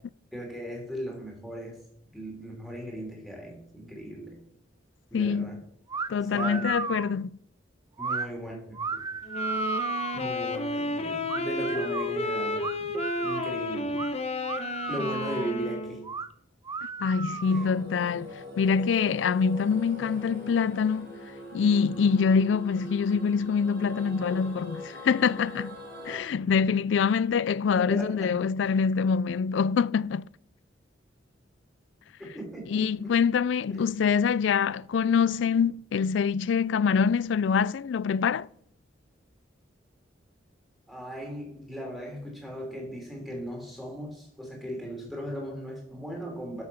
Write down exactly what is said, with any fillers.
Creo que es de los mejores, los mejores ingredientes que hay. Increíble, de Sí, verdad. totalmente de Sabe acuerdo. muy bueno, muy bueno la comida de Latinoamérica en general. Increíble. Lo bueno de vivir aquí. Ay, sí, total. Mira que a mí también me encanta el plátano y, y yo digo, pues es que yo soy feliz comiendo plátano en todas las formas. Definitivamente Ecuador es donde debo estar en este momento. Y cuéntame, ¿ustedes allá conocen el ceviche de camarones o lo hacen? ¿Lo preparan? Ay, la verdad he escuchado que dicen que no somos, o sea, que el que nosotros hagamos no es bueno a comparación